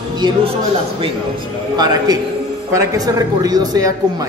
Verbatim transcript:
y el uso de las ventas. ¿Para qué? Para que ese recorrido sea con mayor